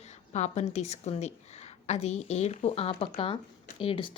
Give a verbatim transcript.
పాపను తీసుకుంది. అది ఏడుపు ఆపక ఏడుస్తూ